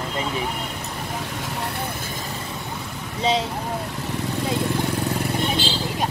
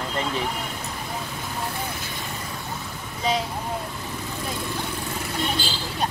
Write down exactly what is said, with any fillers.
Tên gì? Lê. Lê Dũng.